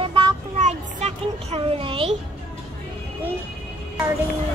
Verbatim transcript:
We're about to ride second pony. Starting